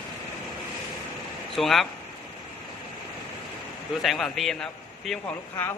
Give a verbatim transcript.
สูงครับดูแสงผ่านฟิล์มครับฟิล์มของลูกค้า